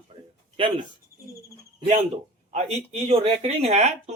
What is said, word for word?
क्या ना ध्यान दो। ये जो रेकरिंग है